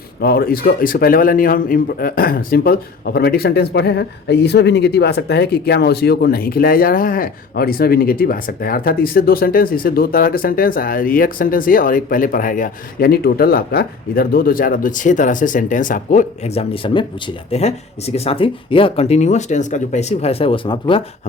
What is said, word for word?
और इसको इसको पहले वाला नियम हम सिंपल अफर्मेटिव सेंटेंस पढ़े हैं। इसमें भी निगेटिव आ सकता है कि क्या मौसियों को नहीं खिलाया जा रहा है, और इसमें भी निगेटिव आ सकता है। अर्थात इससे दो सेंटेंस, इससे दो तरह के सेंटेंस, एक सेंटेंस ये और एक पहले पढ़ाया गया, यानी टोटल आपका इधर दो दो चार अब दो छः तरह से सेंटेंस आपको एग्जामिनेशन में पूछे जाते हैं। इसी के साथ ही यह कंटिन्यूअस टेंस का जो पैसिव वॉइस है वो समाप्त हुआ।